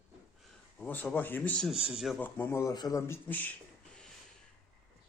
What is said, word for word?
Ama sabah yemişsiniz siz ya, bak mamalar falan bitmiş.